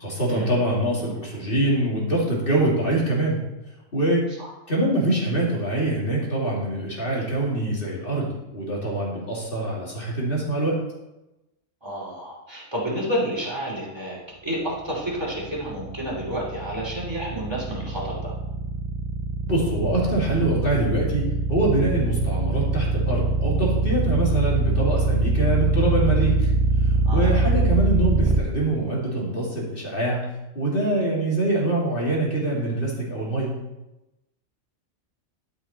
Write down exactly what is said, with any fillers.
خاصةً طبعًا نقص الأكسجين والضغط الجوي الضعيف كمان، صح. وكمان ما فيش حماية طبيعية هناك طبعًا من الإشعاع الكوني زي الأرض، وده طبعًا بيأثّر على صحة الناس مع الوقت. آه. طب بالنسبة للإشعاع اللي هناك، إيه أكتر فكرة شايفينها ممكنة دلوقتي علشان يحموا الناس من الخطر ده؟ بُص، هو أكتر حل واقعي دلوقتي هو بناء المستعمرات تحت الأرض أو تغطيتها مثلًا بطبقة سميكة من تراب المريخ، أها. وحاجة كمان إنهم بيستخدموا مواد بتمتص الإشعاع، وده يعني زي أنواع معينة كده من البلاستيك أو المَيّة.